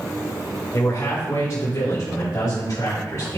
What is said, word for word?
They were halfway to the village when a dozen tractors came.